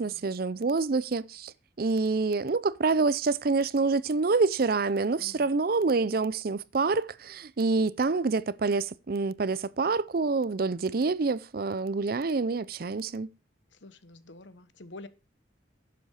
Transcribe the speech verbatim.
на свежем воздухе. И, ну, как правило, сейчас, конечно, уже темно вечерами, но все равно мы идем с ним в парк, и там где-то по лесо- м, по лесопарку, вдоль деревьев, э, гуляем и общаемся. Слушай, ну здорово. Тем более